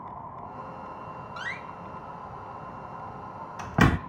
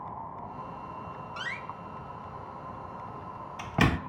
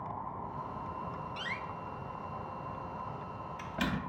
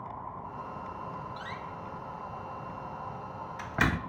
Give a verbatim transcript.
(no speech)